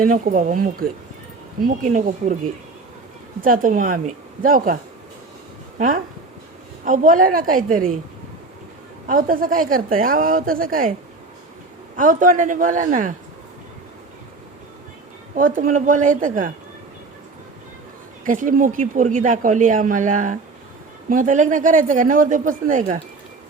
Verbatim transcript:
नको बाबा मुके मुकी नको पोरगी जातो मग आम्ही जाऊ का हां अहो बोला ना काहीतरी अहो तसं काय करताय अहो अहो तसं काय अहो तोंडाने बोला ना हो तुम्हाला बोला येतं का कसली मुकी पोरगी दाखवली आम्हाला मग आता लग्न करायचं का नवरदेव पसंत आहे का